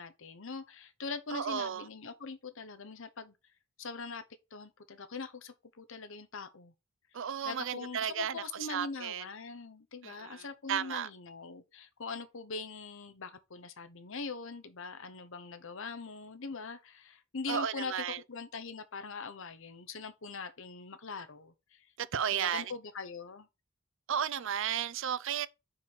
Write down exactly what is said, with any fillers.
natin 'no. Tulad po ng sinabi Oo. ninyo, ako rin po talaga minsan 'pag sobrang naapektuhan po talaga ako, kinakausap ko po talaga yung tao. Oo, Talaga maganda pong gusto ko talaga po na kasi kausapin. malinawan, 'di ba? Ang Mm, sarap po ng tama. malinaw. Kung ano po ba yung bakit po nasabi niya yun, 'di ba? Ano bang nagawa mo, 'di ba? Hindi Oo naman po natin naman. kukumprontahin na parang aawayin, gusto lang po natin maklaro. Totoo 'Di ba, 'yan. gano'n po ba kayo? Oo naman. So kaya't